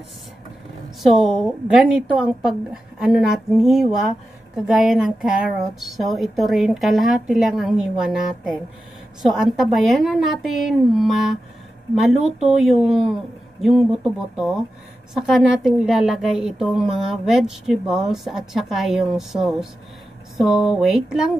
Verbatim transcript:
So, ganito ang pag, ano natin, hiwa, kagaya ng carrots. So, ito rin, kalahati lang ang hiwa natin. So, antabayan na natin, ma, maluto yung, yung buto-buto. Saka natin ilalagay itong mga vegetables at saka yung sauce. So, wait lang.